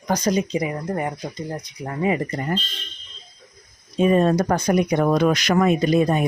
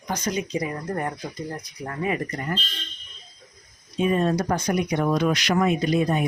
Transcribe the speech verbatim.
பசலிக்கீரை வந்து வேறு தொட்டியில் வச்சுக்கலான்னு எடுக்கிறேன். இது வந்து பசலிக்கீரை ஒரு வருஷமாக இதிலே தான்